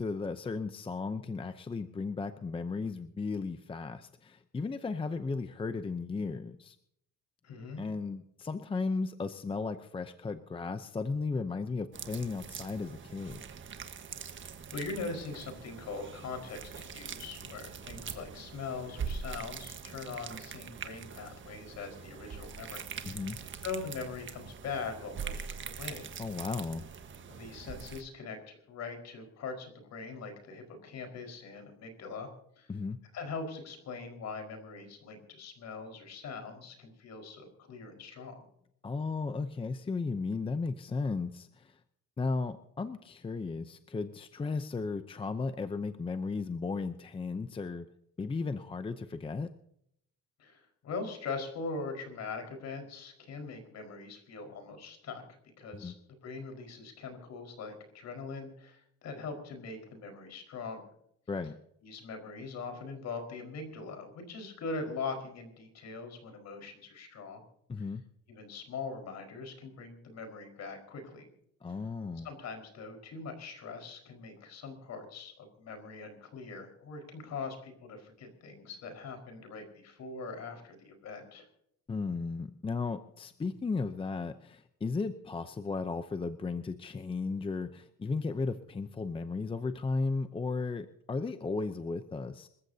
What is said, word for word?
so that certain song can actually bring back memories really fast, even if I haven't really heard it in years. Mhm. And sometimes a smell like fresh cut grass suddenly reminds me of playing outside as a kid. Well, you're noticing something called context cues, where things like smells or sounds turn on the same brain pathways as the original memory. Hmm. So the memory comes back, although in different Oh, ways. wow. These senses connect right to parts of the brain like the hippocampus and amygdala. Hmm. That helps explain why memories linked to smells or sounds can feel so clear and strong. Oh, okay. I see what you mean. That makes sense. Now, I'm curious, could stress or trauma ever make memories more intense or maybe even harder to forget? Well, stressful or traumatic events can make memories feel almost stuck Mhm. because the brain releases chemicals like adrenaline that help to make the memory stronger. Right. These memories often involve the amygdala, which is good at locking in details when emotions are strong. Hmm. Even small reminders can bring the memory back quickly. Oh, Sometimes, though, too much stress can make some parts of memory unclear, or it can cause people to forget things that happened right before or after the event. hmm. Now, speaking of that, is it possible at all for the brain to change or even get rid of painful memories over time, or are they always with us?